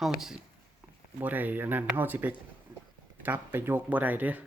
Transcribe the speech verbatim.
เฮาสิบ่ได้อันนั้นเฮาสิไปจับไปยกบ่ได้เด้อ